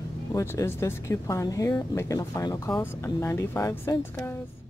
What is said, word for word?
which is this coupon here, making a final cost of ninety-five cents, guys.